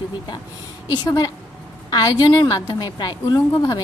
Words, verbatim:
প্রতিযোগিতা। এসবের আয়োজনের মাধ্যমে প্রায় উলঙ্গভাবে